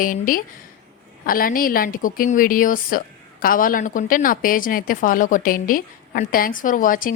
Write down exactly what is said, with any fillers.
చేయండి. అలానే ఇలాంటి కుకింగ్ వీడియోస్ కావాలనుకుంటే నా పేజ్ని అయితే ఫాలో కొట్టేయండి. And thanks for watching.